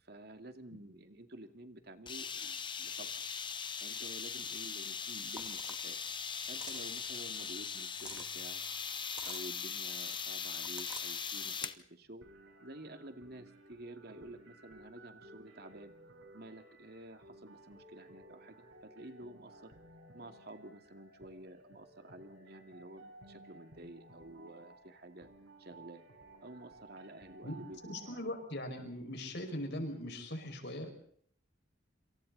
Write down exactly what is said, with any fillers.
فلازم يعني أنتم الاتنين بتعملوا لصالحك، فأنتم لازم إيه يعني في بينهم اتفاق، فأنت لو مثلًا مضغوط من الشغل بتاعك أو الدنيا صعبة عليك أو في مشاكل في الشغل زي أغلب الناس، تيجي يرجع يقول لك مثلًا أنا راجع من الشغل تعبان، مالك؟ آآ حصل مثلًا مشكلة هناك أو حاجة، فتلاقيه اللي هو مقصّر مع أصحابه مثلًا شوية، مأثّر عليهم يعني اللي هو شكله متضايق أو في حاجة شاغلاه، أو مأثّر على أهله وأهل بس بيته. مش طول الوقت، يعني م مش شايف إن ده مش صحّي شوية؟